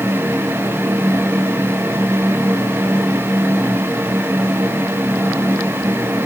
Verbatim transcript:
(no speech)